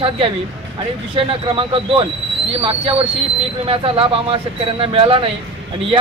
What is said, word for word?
लक्षात घ्यावी। आणि विषय क्रमांक दोन की मागच्या वर्षी पीक विम्याचा लाभ आम्हा शेतकऱ्यांना मिळाला नाही आणि या